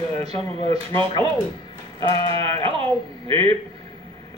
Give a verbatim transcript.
Uh, some of us smoke. Hello, uh, hello, hip.